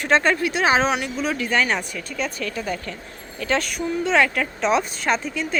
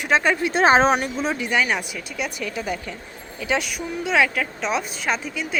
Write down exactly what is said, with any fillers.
টাকার ভিতরে আরও অনেকগুলো ডিজাইন আছে, ঠিক আছে। এটা দেখেন, এটা সুন্দর একটা টপস, সাথে কিন্তু